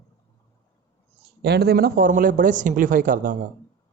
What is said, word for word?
And ते मैं ना फॉर्मूले बड़े सिंपलीफाई कर दांगा।